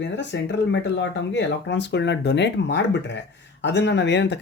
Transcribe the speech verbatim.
ಅಂದರೆ central metal ಆಟಮ್ಗೆ ಎಲೆಕ್ಟ್ರಾನ್ಸ್ಗಳನ್ನ donate ಮಾಡಿಬಿಟ್ರೆ ಅದನ್ನು ನಾವೇನಂತ